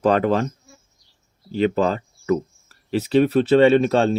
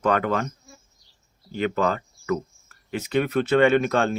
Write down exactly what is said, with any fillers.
Part one, ये part two. इसके भी फ्यूचर वैल्यू निकालनी